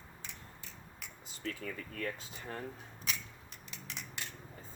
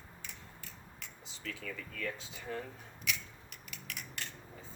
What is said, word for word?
Speaking of the E X ten,